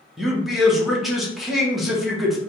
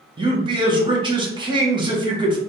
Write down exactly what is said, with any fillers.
You'd be as rich as kings if you could